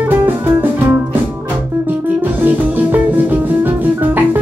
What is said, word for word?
(no speech)